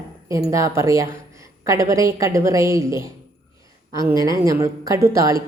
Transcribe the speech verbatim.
എന്താ പറയുക, കടുവറ കടുവറയില്ലേ, അങ്ങനെ നമ്മൾ കടു താളി